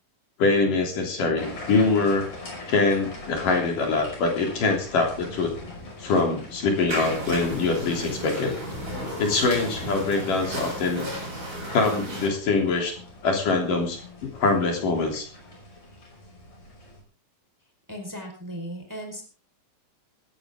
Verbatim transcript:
Framing is necessary. Humor can hide it a lot, but it can't stop the truth from slipping out when you at least expect it. It's strange how breakdowns often come distinguished as random, harmless moments. Exactly. And